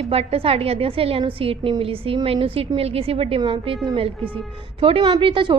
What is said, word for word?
But साड़ियां अद्धियां सहेलियां नूं सीट नहीं मिली सी। मैनू सीट मिल गई सी, वड्डी मनप्रीत नूं मिल गई सी। छोटी मनप्रीत तो